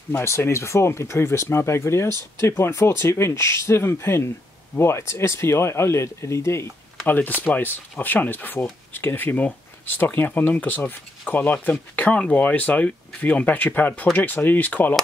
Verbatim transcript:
You may have seen these before in previous mailbag videos. two point four two inch seven pin white S P I OLED L E D OLED displays. I've shown this before, just getting a few more stocking up on them because I've quite like them. Current wise though, if you're on battery powered projects, I use quite a lot